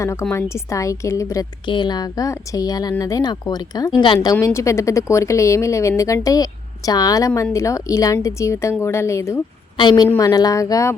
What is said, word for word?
తను ఒక మంచి స్థాయికి వెళ్ళి బ్రతికేలాగా చెయ్యాలన్నదే నా కోరిక. ఇంకా అంతకుమించి పెద్ద పెద్ద కోరికలు ఏమీ లేవు. ఎందుకంటే చాలా మందిలో ఇలాంటి జీవితం కూడా లేదు. ఐ మీన్ మనలాగా